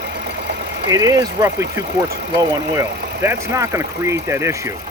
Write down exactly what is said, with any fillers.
it is roughly two quarts low on oil. That's not going to create that issue.